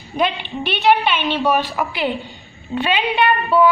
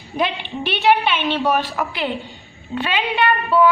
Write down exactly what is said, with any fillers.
that these are tiny balls. Okay, when the ball